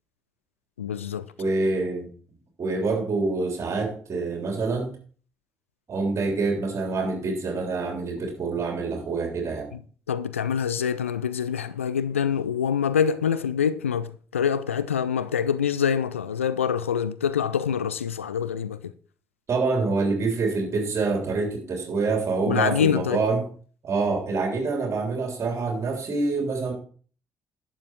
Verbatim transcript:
بالظبط. و... وبرضه ساعات آه، مثلا اقوم جاي جايب مثلا واعمل بيتزا، مثلا اعمل البيت كله، اعمل لاخويا كده يعني. طب بتعملها ازاي؟ ده انا البيتزا دي بحبها جدا، واما باجي اعملها في البيت ما الطريقه بتاعتها ما بتعجبنيش زي ما ط- زي بره خالص، بتطلع تخن الرصيف وحاجات غريبه كده. طبعا هو اللي بيفرق في البيتزا طريقة التسوية، فهم في والعجينه طيب؟ المطاعم. اه العجينة انا بعملها الصراحة عن نفسي مثلا،